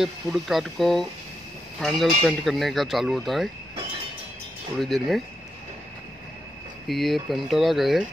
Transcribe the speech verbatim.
Food cart को final paint करने का चालू होता है थोड़ी देर में। ये पेंटर आ गए।